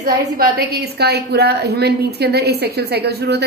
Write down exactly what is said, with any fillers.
जाहिर सी बात है कि इसका एक पूरा ह्यूमन बींग्स के अंदर एसेक्सुअल साइकिल शुरू होता है